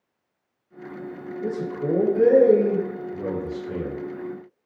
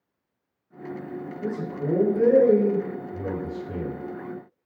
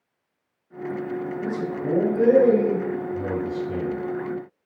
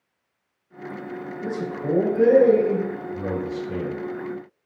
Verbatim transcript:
It's a cold day, wrote the Spin.